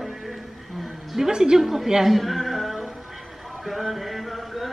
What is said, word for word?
Hmm. Di ba si Jungkook yan?